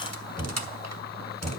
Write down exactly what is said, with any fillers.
(no speech)